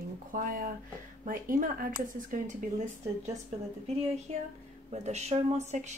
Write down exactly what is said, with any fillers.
inquire. My email address is going to be listed just below the video here, where the show more section